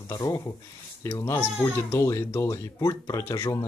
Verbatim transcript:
дорогу, и у нас будет долгий-долгий путь протяженный